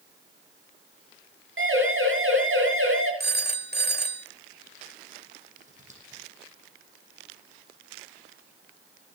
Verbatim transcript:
(no speech)